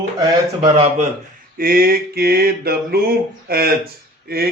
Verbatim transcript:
H बराबर ए के W H A